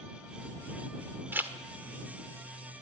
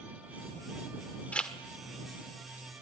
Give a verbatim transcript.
(no speech)